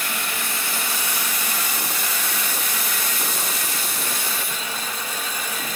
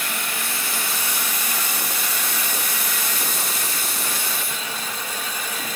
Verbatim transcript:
(no speech)